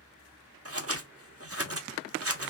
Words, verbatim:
(no speech)